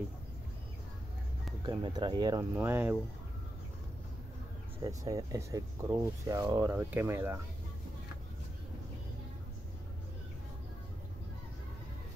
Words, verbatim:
porque me trajeron nuevo. Ese, ese cruce ahora, a ver qué me da.